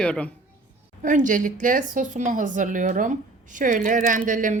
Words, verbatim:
Öncelikle sosumu hazırlıyorum. Şöyle rendelem